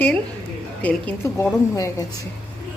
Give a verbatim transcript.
তেল তেল কিন্তু গরম হয়ে গেছে।